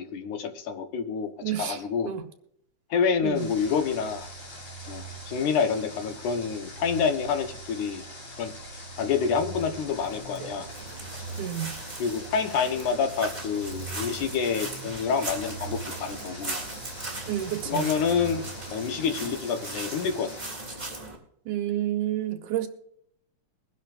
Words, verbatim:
그 유모차 비싼 거 끌고 같이 가가지고 해외에는 뭐 유럽이나 뭐 북미나 이런 데 가면 그런 파인다이닝 하는 집들이 그런 가게들이 한국보다 좀 더 많을 거 아니야. 음. 그리고 파인다이닝마다 다 그 음식의 종류랑 만드는 방법도 다를 거고. 음, 그러면은 음식의 질리기가 굉장히 힘들 것 같아. 음, 그럴